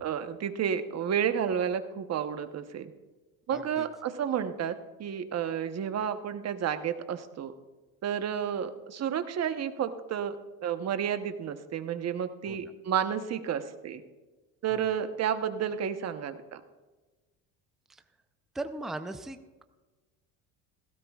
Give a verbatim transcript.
अ, तिथे वेळ घालवायला खूप आवडत असे. मग अ, अगदीच. असं म्हणतात, की अ, जेव्हा आपण त्या जागेत असतो, तर अ, सुरक्षा ही फक्त अ, मर्यादित नसते, म्हणजे मग ती हो ना. मानसिक असते. तर हं. अ, त्याबद्दल काही सांगाल का? तर मानसिक